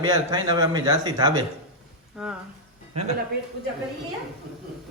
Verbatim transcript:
બે થઈને હવે અમે જાસી ધાબે. હા પેલા પેટ પૂજા કરી લે.